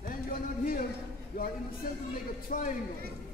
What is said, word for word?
And you are not here. You are in the center, make a triangle.